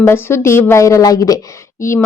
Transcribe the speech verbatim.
ಎಂಬ ಸುದ್ದಿ ವೈರಲ್ ಆಗಿದೆ. ಈ